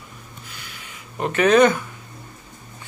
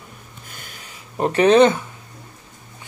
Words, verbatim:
Okay.